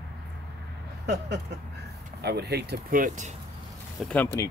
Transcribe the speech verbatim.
I would hate to put the company